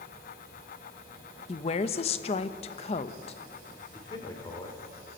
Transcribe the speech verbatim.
He wears a striped coat.